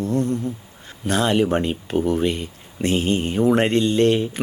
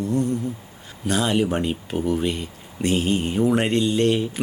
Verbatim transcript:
നാല് മണിപ്പൂവേ നീ ഉണരില്ലേ.